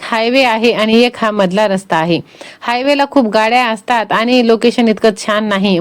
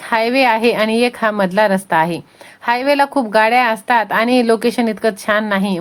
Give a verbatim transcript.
Highway आहे आणि एक हा मधला रस्ता आहे. हायवेला खूप गाड्या असतात आणि लोकेशन इतकं छान नाही.